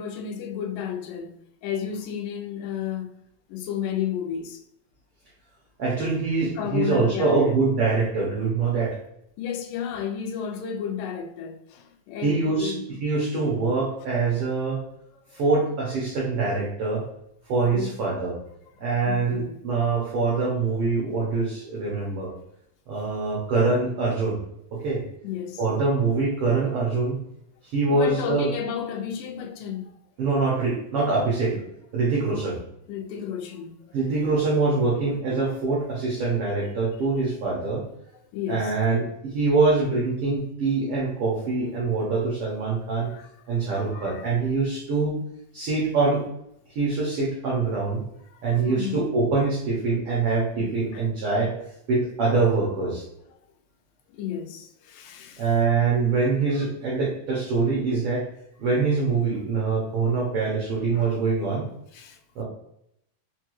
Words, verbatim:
Roshan is a good dancer, as you've seen in uh, so many movies. Actually, he's he's Kaho Lag also Gaya a Hai. good director. Do you know that? Yes, yeah, he's also a good director. He And used he used to work as a fourth assistant director for his oh, father. And okay. uh, for the movie, what do you s- remember? Uh, Karan Arjun. Okay, Yes. for the movie Karan Arjun, he You are was uh, talking about Abhishek Bachchan, no, not Ri- not Abhishek, Ritik Roshan. Hrithik Roshan. Ritik Roshan was working as a fourth assistant director to his father, Yes. and he was drinking tea and coffee and water to Salman Khan and Shah Rukh Khan, and he used to sit on he used to sit on ground, and he used to open his tiffin and have tiffin and chai with other workers. Yes. And when his and the, the story is that when his movie uh, Kaho Na Pyar shooting was going on, uh,